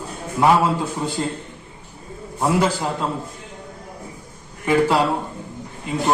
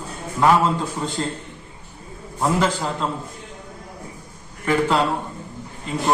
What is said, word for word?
నా వంతు కృషి వంద శాతం పెడతాను. ఇంకో